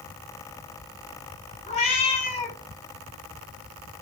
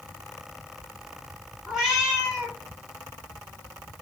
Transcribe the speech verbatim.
(no speech)